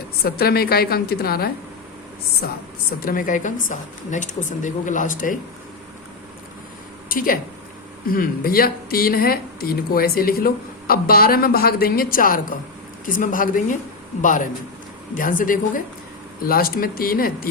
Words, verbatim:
सत्रह में इकाई का अंक कितना आ रहा है, सात। सत्रह में इकाई का अंक सात। नेक्स्ट क्वेश्चन देखोगे, लास्ट है, ठीक है भैया। तीन है, तीन को ऐसे लिख लो। अब बारह में भाग देंगे चार का, किस में भाग देंगे, बारह में। ध्यान से देखोगे, लास्ट में तीन है, तीन